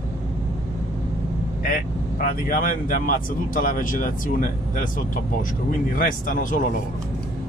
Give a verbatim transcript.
e praticamente ammazza tutta la vegetazione del sottobosco, quindi restano solo loro.